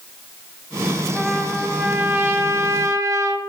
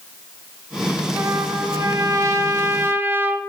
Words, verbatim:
(no speech)